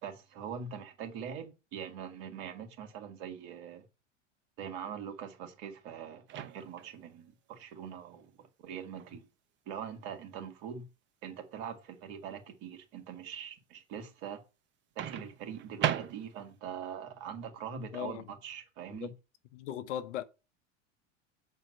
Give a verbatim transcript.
بس هو انت محتاج لاعب يعني ما ما- ما يعملش مثلا زي زي ما عمل لوكاس فاسكيز في في آخر ماتش من برشلونة و- وريال مدريد. اللي هو انت انت المفروض انت بتلعب في الفريق بقالك كتير، انت مش مش لسه داخل الفريق دلوقتي، فانت عندك رهبة أول اه، ماتش، فاهم؟ بالظبط، مفيش ضغوطات بقى.